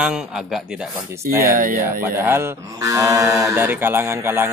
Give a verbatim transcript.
agak tidak konsisten. Iya, iya, ya. Padahal iya. uh, dari kalangan-kalangan